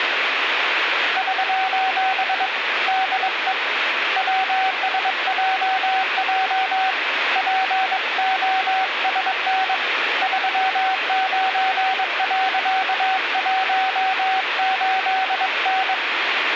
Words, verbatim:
(no speech)